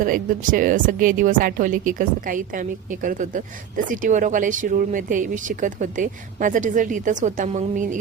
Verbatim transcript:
तर एकदम सगळे दिवस आठवले की कसं काही ते आम्ही हे करत होतं. तर सिटी वॉर कॉलेज शिरूरमध्ये मी शिकत होते. माझा रिझल्ट इथंच होता. मग मी